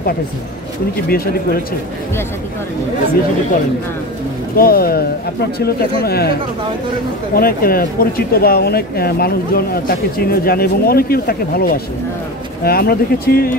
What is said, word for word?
পাঠাইছে উনি কি বিয়ে শাদী করেছে? বিয়ে শাদী করেন বিয়ে শাদী করেন তো আপনার ছেলে তো এখন অনেক পরিচিত বা অনেক মানুষজন তাকে চিনে জানে এবং অনেকেই তাকে ভালোবাসে। আমরা দেখেছি